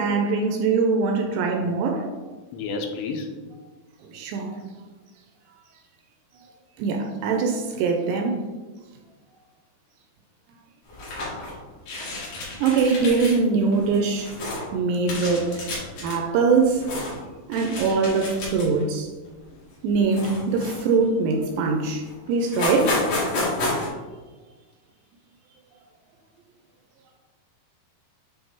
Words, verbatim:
and drinks. Do you want to try more? Yes, please. Sure. Yeah, I'll just get them. Okay, here is a new dish made with apples and all the fruits, named the fruit mix punch. Please try it.